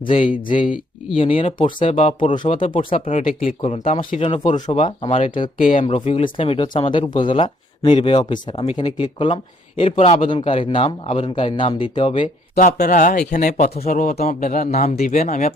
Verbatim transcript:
যেই যেই ইউনিয়নে পড়ছে বা পৌরসভাতে পড়ছে আপনারা এটা ক্লিক করবেন। তো আমার সিটানো পৌরসভা, আমার এটা কে এম রফিকুল ইসলাম, এটা হচ্ছে আমাদের উপজেলা নির্বাহী অফিসার। আমি এখানে ক্লিক করলাম। এরপর আবেদনকারীর নাম, আবেদনকারীর নাম দিতে হবে। তো আপনারা এখানে প্রথম সর্বপ্রথম আপনারা নাম দিবেন। আমি